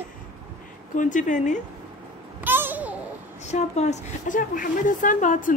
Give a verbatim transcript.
कौन सी पहने? शाबाश। अच्छा मोहम्मद हसन बात सुन